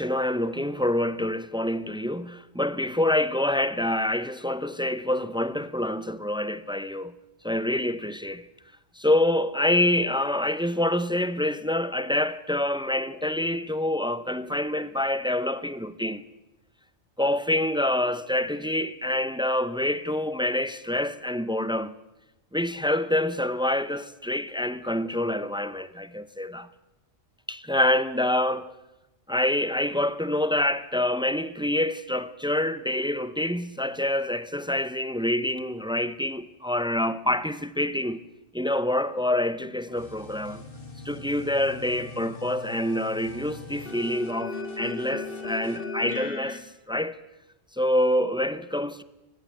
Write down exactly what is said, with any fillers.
You know, I am looking forward to responding to you. But before I go ahead, uh, I just want to say it was a wonderful answer provided by you. So I really appreciate. So I uh, I just want to say prisoner adapt uh, mentally to uh, confinement by developing routine, coughing uh, strategy, and uh, way to manage stress and boredom, which help them survive the strict and control environment. I can say that. And uh, I, I got to know that uh, many create structured daily routines such as exercising, reading, writing, or uh, participating in a work or educational program to give their day purpose and uh, reduce the feeling of endless and idleness, right? So when it comes